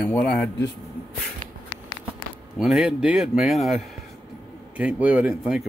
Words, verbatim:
And what I just went ahead and did, man, I can't believe I didn't think